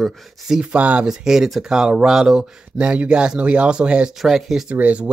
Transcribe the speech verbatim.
C five is headed to Colorado. Now, you guys know he also has track history as well.